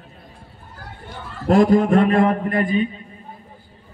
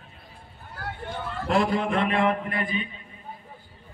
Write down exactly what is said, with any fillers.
बहुत बहुत धन्यवाद विनय जी।